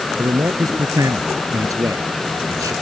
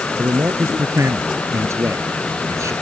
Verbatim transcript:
The remark is profound in its way.